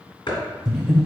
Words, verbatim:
(no speech)